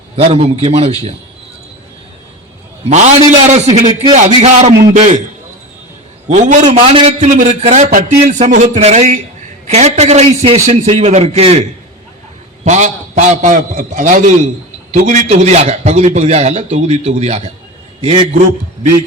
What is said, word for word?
அதான் ரொம்ப முக்கியமான விஷயம். மாநில அரசுகளுக்கு அதிகாரம் உண்டு. ஒவ்வொரு மாநிலத்திலும் இருக்கிற பட்டியல் சமூகத்தினரை கேட்டகரைசேஷன் செய்வதற்கு, அதாவது தொகுதி தொகுதியாக, பகுதி பகுதியாக அல்ல, தொகுதி தொகுதியாக, ஏ குரூப், பி